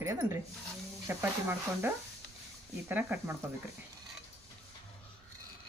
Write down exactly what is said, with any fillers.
ಅದನ್ನ ರೀ ಚಪಾತಿ ಮಾಡಿಕೊಂಡು ಈ ಥರ ಕಟ್ ಮಾಡ್ಕೋಬೇಕ್ರಿ.